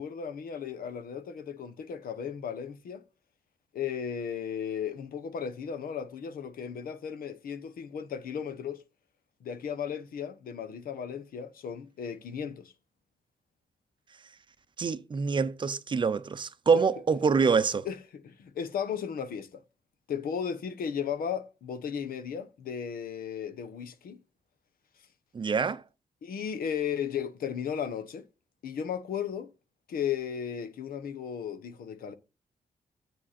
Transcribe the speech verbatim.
recuerda a mí a, la a la anécdota que te conté que acabé en Valencia, eh, un poco parecida, ¿no? A la tuya, solo que en vez de hacerme ciento cincuenta kilómetros de aquí a Valencia, de Madrid a Valencia, son eh, quinientos. quinientos kilómetros. ¿Cómo ocurrió eso? Estábamos en una fiesta. Te puedo decir que llevaba botella y media de, de whisky ¿Ya? y eh, llegó- terminó la noche. Y yo me acuerdo que, que un amigo dijo de Cali.